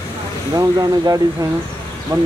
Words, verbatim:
गाउँ जाने गाडी छैन।